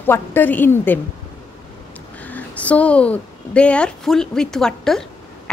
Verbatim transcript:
water in them. So they are full with water